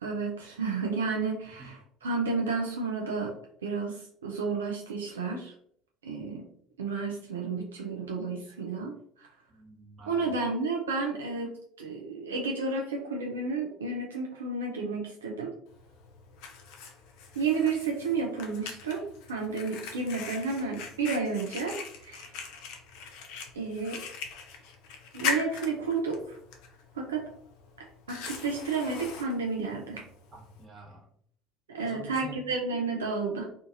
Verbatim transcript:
Evet. Yani pandemiden sonra da biraz zorlaştı işler. Ee, Üniversitelerin bütçeleri dolayısıyla. O Evet. nedenle ben e, Ege Coğrafya Kulübü'nün yönetim kuruluna girmek istedim. Yeni bir seçim yapılmıştı. Pandemi girmeden hemen bir ay önce. Ee, Yönetimi kurduk. Fakat aktifleştiremedik, pandemi geldi. Ya, Evet, çok herkes evlerine dağıldı.